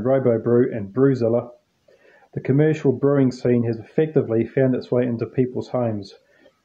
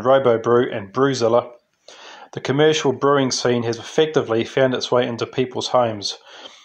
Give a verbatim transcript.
Robobrew and Brewzilla, the commercial brewing scene has effectively found its way into people's homes,